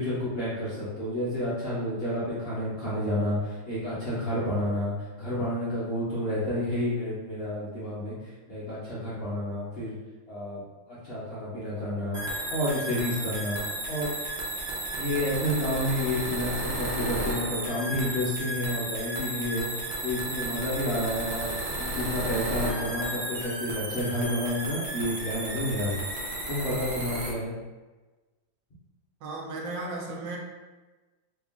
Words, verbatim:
Future को plan कर सकते हो। जैसे अच्छा जगह पे खाने खाने जाना, एक अच्छा घर बनाना। घर बनाने का गोल तो रहता ही है ही मेरे मेरा दिमाग में। एक अच्छा घर बनाना, फिर अ, अच्छा खाना पीना करना और सेविंग्स करना। और ये ऐसे काम है, ये फ्रीलांसिंग करते करते मतलब काम भी इंटरेस्टिंग है और लाइफ भी है, तो इसमें मज़ा भी आ रहा है। और जितना पैसा जमा करते करते एक अच्छा घर बनाऊंगा, ये प्लान है मेरा भी। तुम बताओ तुम्हारा क्या है? हाँ मैंने यार असल में